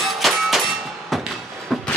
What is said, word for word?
(no speech)